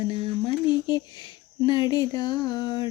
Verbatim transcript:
ಮನೆಗೆ ನಡೆದಾಡು.